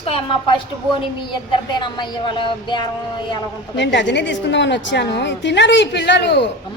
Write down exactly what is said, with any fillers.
అమ్మ ఫస్ట్ పోని మీ ఇద్దరిదేనమ్మా ఇవాళ బేరం ఎలా ఉంటుంది. నేను డజనే తీసుకుందామని వచ్చాను. తినరు ఈ పిల్లలు.